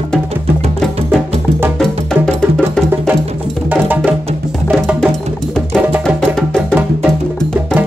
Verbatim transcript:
(no speech)